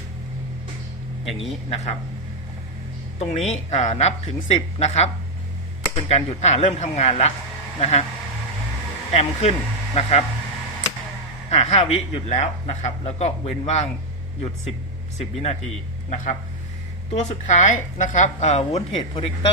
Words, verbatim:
อย่างนี้นะครับตรงนี้นับถึงสิบนะครับเป็นการหยุดอ่าเริ่มทำงานละนะฮะแอมขึ้นนะครับอ่าห้าวิหยุดแล้วนะครับแล้วก็เว้นว่างหยุดสิบ สิบวินาทีนะครับตัวสุดท้ายนะครับอ่า voltage protector